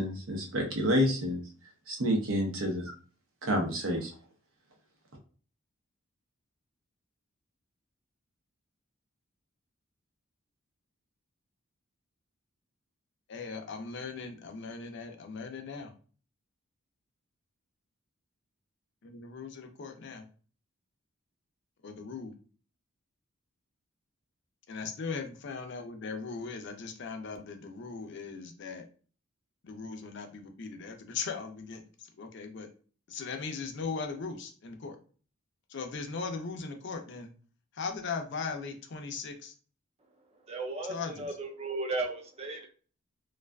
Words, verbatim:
and speculations sneak into the conversation. Hey, I'm learning. I'm learning that. I'm learning now. Learning the rules of the court now, or the rule. And I still haven't found out what that rule is. I just found out that the rule is that the rules will not be repeated after the trial begins. Okay, but so that means there's no other rules in the court. So if there's no other rules in the court, then how did I violate twenty-six There was charges? Another rule that was stated.